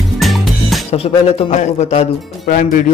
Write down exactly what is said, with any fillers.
सबसे पहले तो मैं आपको बता दूं, प्राइम वीडियो